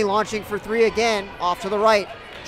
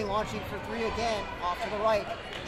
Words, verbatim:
Launching for three again, off to the right.